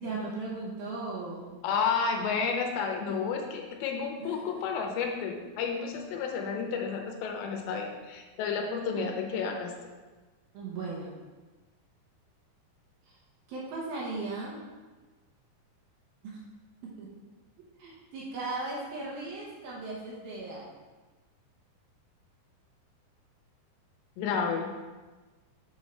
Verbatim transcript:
Ya me preguntó. Ay, bueno, está bien. No, es que tengo un poco para hacerte. Hay muchas que me suenan interesantes, pero bueno, está bien. Te doy la oportunidad de que hagas. Bueno, ¿qué pasaría si cada vez que ríes cambiases de edad? Grave.